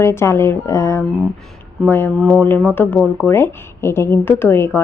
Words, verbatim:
করে চালের মোলের মতো গোল করে এটা কিন্তু তৈরি করা।